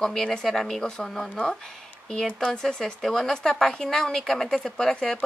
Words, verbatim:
conviene ser amigos o no, ¿no? Y entonces, este, bueno, esta página únicamente se puede acceder